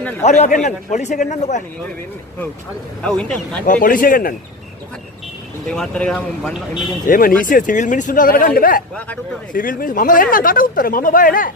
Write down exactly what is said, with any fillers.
හරි ගෙන්නන්න පොලිසිය ගෙන්නන්නකෝ ඔව් ඉන්න පොලිසිය ගෙන්නන්න ඉන්ටර් මාත්‍ර ගාම මම එමර්ජන්සි එහෙම නීසිය සිවිල් මිනිස්සුන්ට අතර ගන්න බෑ සිවිල් මිනිස්සු මම දෙන්නම් කට උත්තර මම බය නෑ